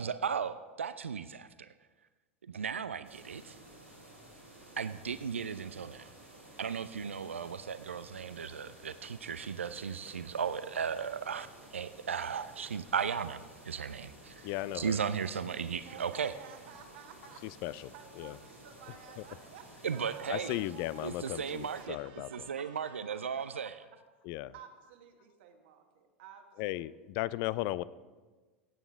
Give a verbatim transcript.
was like, oh, that's who he's after. Now I get it. I didn't get it until then. I don't know if you know, uh, what's that girl's name? There's a, a teacher, she does, she's, she's always, uh, uh, she's, Ayana is her name. Yeah, I know. She's her. on here somewhere, you, okay. She's special, yeah. But hey, I see you, Gamma. It's I'm the same market. Sorry about it's the that. same market, that's all I'm saying. Yeah. Absolutely same market. Absolutely. Hey, Doctor Mel, hold on.